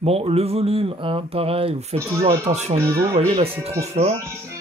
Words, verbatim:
Bon, le volume, hein, pareil, vous faites toujours attention au niveau. Vous voyez, là, c'est trop fort.